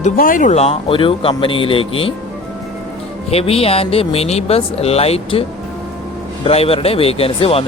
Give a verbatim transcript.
ദുബായിലുള്ള ഒരു കമ്പനിയിലേക്ക് heavy and mini bus light ഡ്രൈവറുടെ വേക്കൻസി വന്നു.